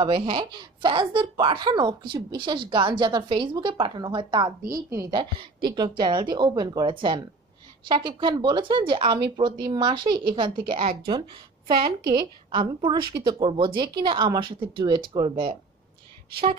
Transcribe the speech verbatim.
তবে হ্যাঁ, ফ্যান্সদের পাঠানো কিছু বিশেষ গান যা তার ফেসবুকে পাঠানো হয় তা দিয়েই তিনি তার টিকটক চ্যানেলটি ওপেন করেছেন। শাকিব খান বলেছেন যে আমি প্রতি মাসেই এখান থেকে একজন ফ্যানকে আমি পুরস্কৃত করব যে কিনা আমার সাথে ডুয়েট করবে।